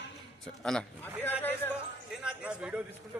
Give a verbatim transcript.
అన్న వీడియో తీసుకుంటే